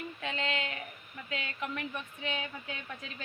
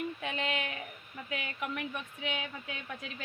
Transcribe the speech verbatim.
ତାହେଲେ ମୋତେ କମେଣ୍ଟ ବକ୍ସରେ ମୋତେ ପଚାରି